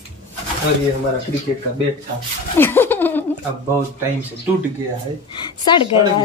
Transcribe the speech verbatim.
और ये हमारा क्रिकेट का बैट था अब बहुत टाइम से टूट गया है, सड़ गया।